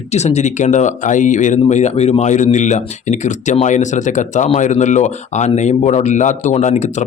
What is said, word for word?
ചുറ്റി സഞ്ചരിക്കേണ്ട ആയി വരുന്നു വരുമായിരുന്നില്ല. എനിക്ക് കൃത്യമായ എൻ്റെ സ്ഥലത്തേക്ക് എത്താമായിരുന്നല്ലോ. ആ നെയിം ബോർഡ് അവിടെ ഇല്ലാത്തതുകൊണ്ടാണ് എനിക്ക് ഇത്ര